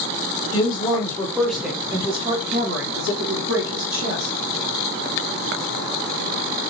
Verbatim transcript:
Tim's lungs were bursting and his heart hammering as if it would break his chest.